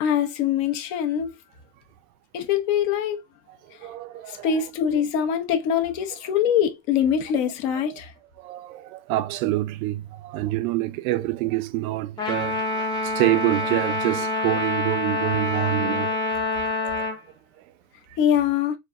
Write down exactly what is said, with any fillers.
As you mentioned, it will be like space tourism and technology is truly limitless, right? Absolutely. And you know, like everything is not uh, stable, just, just going, going, going on, you know. Yeah.